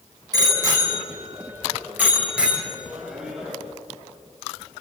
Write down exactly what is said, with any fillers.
(no speech)